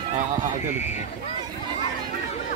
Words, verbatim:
啊啊啊！这里。